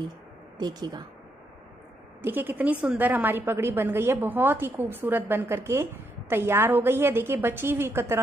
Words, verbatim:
देखिएगा, देखिए कितनी सुंदर हमारी पगड़ी बन गई है, बहुत ही खूबसूरत बन करके तैयार हो गई है। देखिए बची हुई कतरन